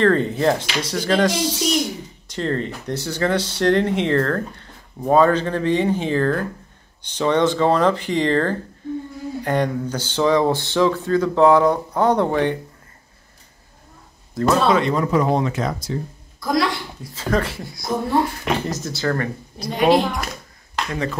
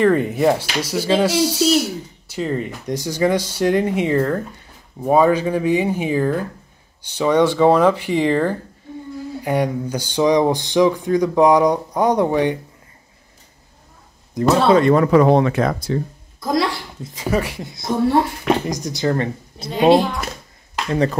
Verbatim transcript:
Teary, yes. This is gonna teary. This is gonna sit in here. Water's gonna be in here. Soil's going up here, and the soil will soak through the bottle all the way. You want to put you want to put a hole in the cap too? He's determined. Both in the